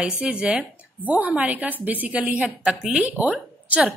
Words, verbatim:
Spices है वो हमारे पास बेसिकली है तकली और चरक।